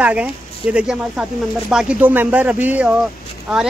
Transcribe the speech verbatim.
आ गए। ये देखिए हमारे साथी मेंबर, बाकी दो मेंबर अभी आ रहे हैं।